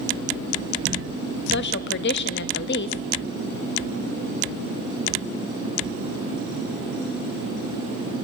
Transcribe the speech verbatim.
social perdition at the least.